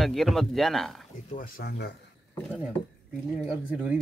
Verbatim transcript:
Girmat jana. Itu asanga. Pilih aku sih